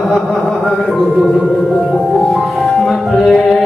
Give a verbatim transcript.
มาเพล